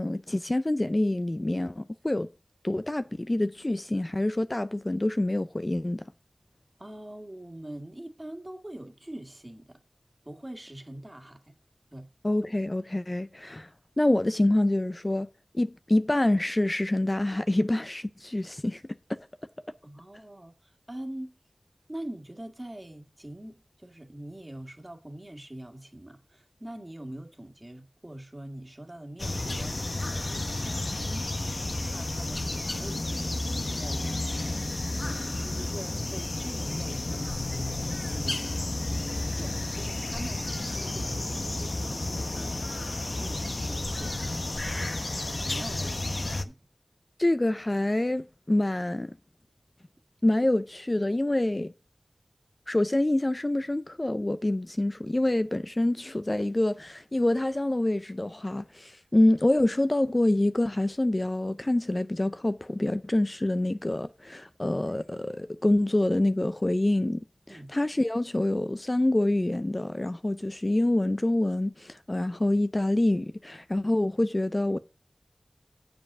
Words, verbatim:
嗯，几千份简历里面会有多大比例的拒信，还是说大部分都是没有回应的？啊，我们一般都会有拒信的，不会石沉大海。对。OK OK，那我的情况就是说一一半是石沉大海，一半是巨星。哦，嗯，那你觉得在仅就是你也有收到过面试邀请吗？那你有没有总结过说你收到的面试邀请的公司，那他们给出的信息在哪里？就是用被这一类公司拒信，对，就是他们是不是是呃面试过同样类型的人？这个还蛮蛮有趣的，因为首先印象深不深刻我并不清楚，因为本身处在一个异国他乡的位置的话，嗯，我有收到过一个还算比较看起来比较靠谱、比较正式的那个呃工作的那个回应。嗯。它是要求有三国语言的，然后就是英文、中文，呃然后意大利语，然后我会觉得我。